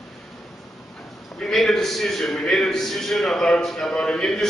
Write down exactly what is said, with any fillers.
we made a decision. We made a decision about, about an industry